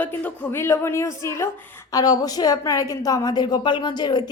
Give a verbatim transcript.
কিন্তু খুবই লোভনীয় ছিল। আর অবশ্যই আপনারা কিন্তু আমাদের গোপালগঞ্জের